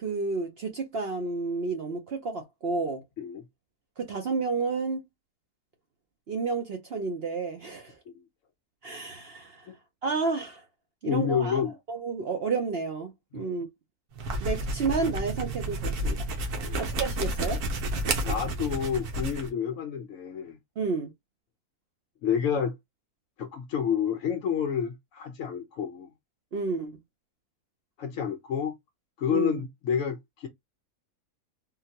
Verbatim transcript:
그 죄책감이 너무 클 것 같고 음. 그 다섯 명은 임명제천인데 음. 아 이런 거 아 음. 너무 어 어렵네요. 음. 네 그치만 나의 선택은 그렇습니다. 어떻게 하시겠어요? 나도 고민을 좀 해 봤는데 음. 내가 적극적으로 행동을 하지 않고 음. 하지 않고 그거는 음. 내가 기